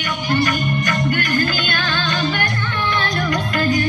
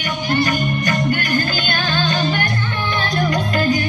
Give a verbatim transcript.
गधनिया बना लो